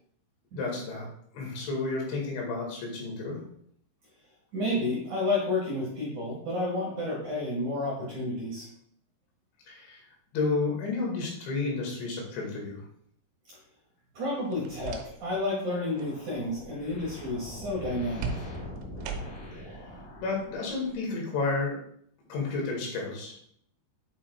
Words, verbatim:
That's that. So you're thinking about switching to? Maybe. I like working with people, but I want better pay and more opportunities. Do any of these three industries appeal to you? Probably tech. I like learning new things, and the industry is so dynamic. But doesn't it require computer skills?